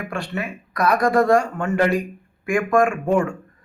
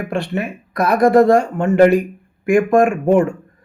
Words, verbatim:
ಪ್ರಶ್ನೆ, ಕಾಗದದ ಮಂಡಳಿ, ಪೇಪರ್ ಬೋರ್ಡ್